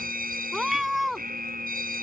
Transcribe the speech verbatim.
(no speech)